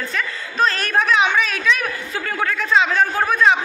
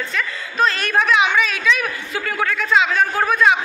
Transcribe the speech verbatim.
তো এইভাবে আমরা এইটাই সুপ্রিম কোর্টের কাছে আবেদন করবো যে